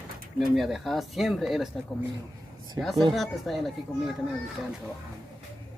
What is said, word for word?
no me ha dejado, siempre él está conmigo. Sí, hace pues. rato está él aquí conmigo también, Vicente.